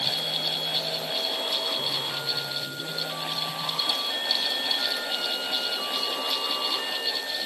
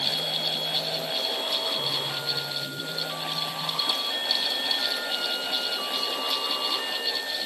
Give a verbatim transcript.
(no speech)